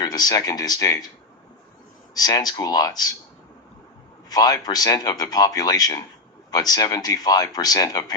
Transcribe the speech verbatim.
the second estate. Sansculottes. five percent of the population, but seventy-five percent of